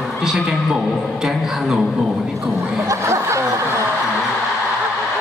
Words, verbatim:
ไม่ใช่แก๊งโบแก๊งฮัลโหลโบนี่โกเอง